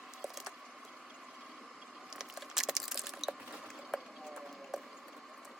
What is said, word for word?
(no speech)